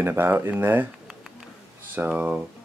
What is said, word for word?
about in there. So